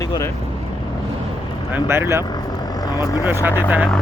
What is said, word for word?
করে আমি বাইরে এলাম, আমার ভিডিওর সাথে থাকেন।